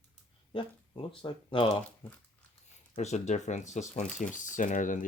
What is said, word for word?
Yeah, looks like... No, there's a difference. This one seems thinner than the